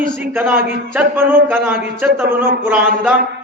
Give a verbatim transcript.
si kanagi chat pano kanagi chat tabano Quran da